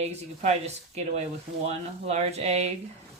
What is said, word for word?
eggs. You could probably just get away with one large egg.